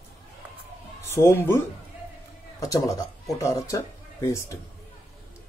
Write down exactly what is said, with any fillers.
சோம்பு, பச்சை மிளகாய் போட்டு அரைச்ச பேஸ்ட்.